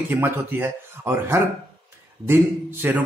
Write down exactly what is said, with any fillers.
कीमत होती है और हर दिन शेयरों